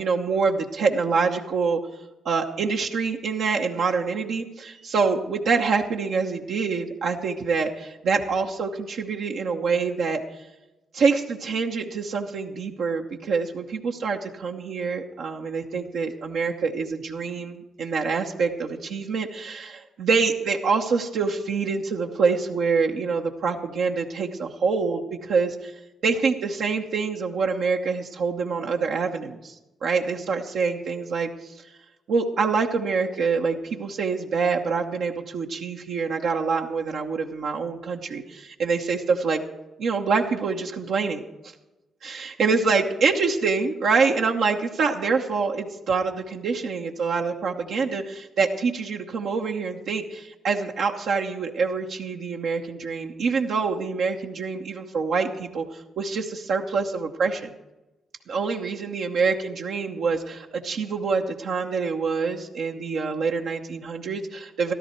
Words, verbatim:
you know, more of the technological uh, industry in that and modernity. So with that happening as it did, I think that that also contributed in a way that takes the tangent to something deeper, because when people start to come here um, and they think that America is a dream in that aspect of achievement, they they also still feed into the place where, you know, the propaganda takes a hold, because they think the same things of what America has told them on other avenues, right? They start saying things like, well, I like America. Like, people say it's bad, but I've been able to achieve here and I got a lot more than I would have in my own country. And they say stuff like, you know, black people are just complaining. And it's like interesting, right? And I'm like, it's not their fault. It's a lot of the conditioning. It's a lot of the propaganda that teaches you to come over here and think as an outsider you would ever achieve the American dream, even though the American dream, even for white people, was just a surplus of oppression. The only reason the American dream was achievable at the time that it was in the uh, later nineteen hundreds, the